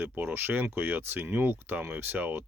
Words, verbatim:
Порошенко, Яценюк, там і вся от